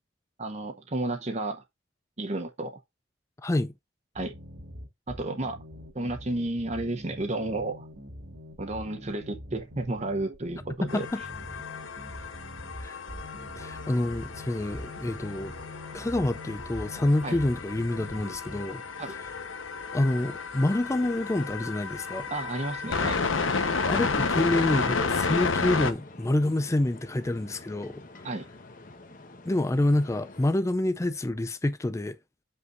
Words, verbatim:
あの、友達がいるのと、はい。はい。あと、まあ、友達に、あれですね、うどんを、うどんに連れて行ってもらうということで、あの、すみません。えっと、香川っていうと、讃はい。岐うどんとか有名だと思うんですけど、はい。あの、丸亀うどんってあるじゃないですか。あ、ありますね。はい。あれって店名に、なんか、讃岐うどん、丸亀製麺って書いてあるんですけど、はい。でもあれはなんか、丸亀に対するリスペクトで、